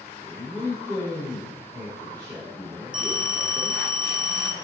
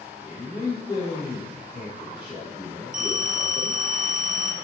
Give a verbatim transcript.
Anything can't be shot. You know,